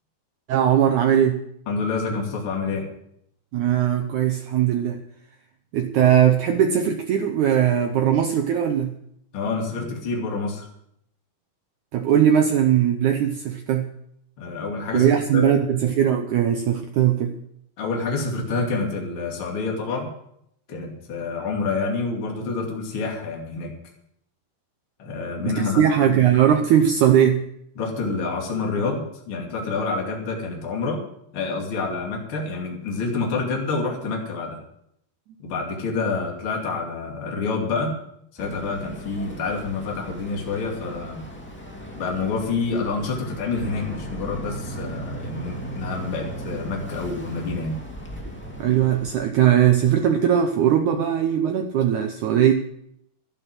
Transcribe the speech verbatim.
يا عمر عامل ايه؟ الحمد لله. ازيك يا مصطفى؟ عامل ايه؟ انا كويس الحمد لله. انت بتحب تسافر كتير بره مصر وكده ولا؟ اه، انا سافرت كتير بره مصر. طب قول لي مثلا البلاد اللي انت سافرتها، آه، اول حاجه وايه احسن سافرتها بلد بتسافرها وك- سافرتها وكده. اول حاجه سافرتها كانت السعوديه طبعا. كانت آه، عمره يعني، وبرضه تقدر تقول سياحه يعني هناك. آه، منها كسياحة ك- مثلا رحت فين في السعودية؟ رحت العاصمه الرياض، يعني طلعت الاول على جده كانت عمره. آه، قصدي على مكه، يعني نزلت مطار جده ورحت مكه بعدها. وبعد كده طلعت على الرياض بقى. ساعتها بقى كان في، انت عارف لما فتحوا الدنيا شويه، بقى الموضوع فيه الأنشطة تتعمل هناك، مش مجرد بس آه، يعني إنها بقت مكة أو المدينة يعني. ايوه س- ك- سافرت قبل كده في اوروبا بقى اي بلد ولا السعودية؟